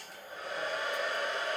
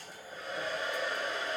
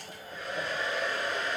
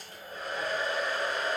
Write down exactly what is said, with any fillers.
(no speech)